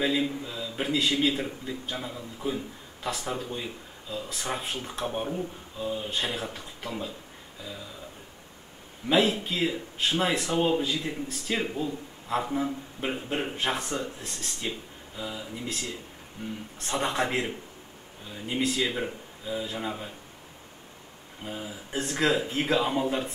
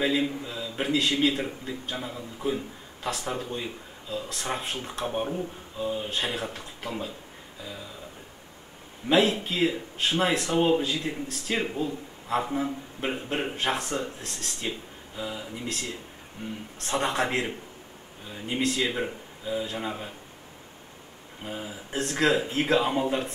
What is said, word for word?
Бәлем бірнеше метрлік жаңағы үлкен тастарды қойып ысырапшылдыққа бару шариғатта құпталмайды. Мәйітке шынайы сауабы жететін істер ол артынан бір, бір жақсы іс істеп, немесе садақа беріп, немесе бір жаңағы ізгі, игі амалдарды